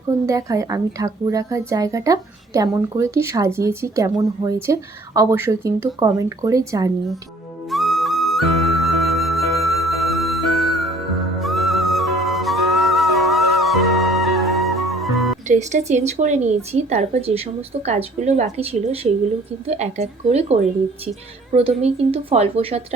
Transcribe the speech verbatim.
এখন দেখাই আমি ঠাকুর রাখার জায়গাটা কেমন করে কি সাজিয়েছি, কেমন হয়েছে অবশ্যই কিন্তু কমেন্ট করে জানিও। ড্রেসটা চেঞ্জ করে নিয়েছি, তারপর যে সমস্ত কাজগুলো বাকি ছিল সেগুলো কিন্তু এক এক করে করে নিচ্ছি। প্রথমেই কিন্তু ফল প্রসাদটা